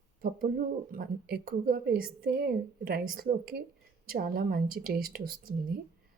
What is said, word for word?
పప్పులు మన్ ఎక్కువగా వేస్తే రైస్‌లోకి చాలా మంచి టేస్ట్ వస్తుంది.